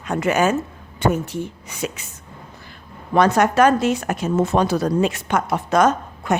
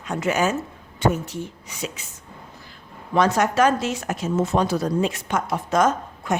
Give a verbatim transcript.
one hundred twenty-six. Once I've done this, I can move on to the next part of the question.